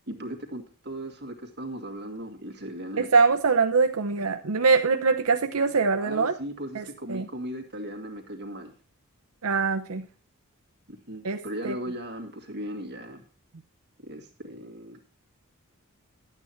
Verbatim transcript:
¿Y por qué te contó todo eso? ¿De qué estábamos hablando, Ilse y Elena? Estábamos hablando de comida. Me, me platicaste que ibas a llevar de Ah, LOL. sí, pues es que comí Este, comida italiana y me cayó mal. ah, ok. Ujú. Pero ya luego Este, ya me puse bien y ya, este,